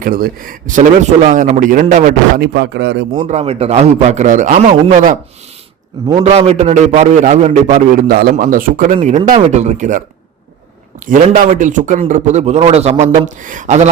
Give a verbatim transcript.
இருக்கிறது. சில பேர் சொல்லுவாங்க நம்முடைய இரண்டாம் வீட்டை சனி பார்க்குறாரு, மூன்றாம் வீட்டை ராகு பார்க்குறாரு. ஆமாம், உண்மைதான். மூன்றாம் வீட்டினுடைய பார்வை ராகுவினுடைய பார்வை இருந்தாலும் அந்த சுக்கிரன் இரண்டாம் வீட்டில் இருக்கிறார். இரண்டாம் வீட்டில் சுக்கிரன் இருப்பது புதனோட சம்பந்தம். அதனால்